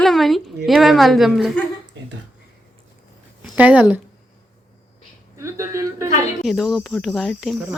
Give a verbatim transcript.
म्हणे हे बाय मला जमलं. काय झालं? हे दोघं फोटो काढते.